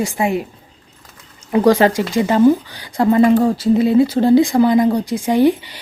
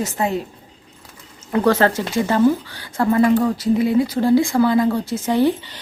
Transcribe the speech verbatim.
చేస్తాయి. ఇంకోసారి చెక్ చేద్దాము సమానంగా వచ్చింది లేని. చూడండి సమానంగా వచ్చేసాయి.